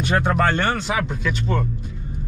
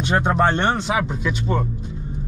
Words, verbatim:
estiver trabalhando, sabe? Porque, tipo,